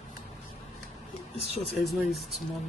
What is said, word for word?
It's just it's not easy to manage.